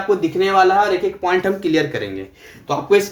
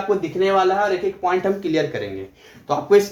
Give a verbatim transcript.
आपको दिखने वाला है और एक एक पॉइंट हम क्लियर करेंगे। तो आपको इस